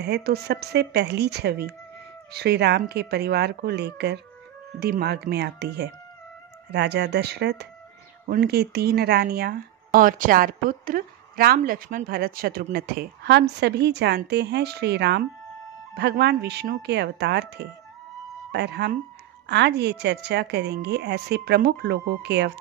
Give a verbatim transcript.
है तो सबसे पहली छवि श्री राम के परिवार को लेकर दिमाग में आती है। राजा दशरथ, उनकी तीन रानियां और चार पुत्र राम, लक्ष्मण, भरत, शत्रुघ्न थे। हम सभी जानते हैं श्री राम भगवान विष्णु के अवतार थे, पर हम आज ये चर्चा करेंगे ऐसे प्रमुख लोगों के अवतार